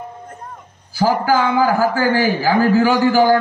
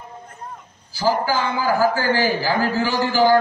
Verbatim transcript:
সবটা আমার হাতে নেই, আমি বিরোধী দল